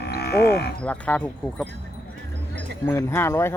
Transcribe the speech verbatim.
โอ้ราคาถูกๆครับหมื่นห้าร้อยครับ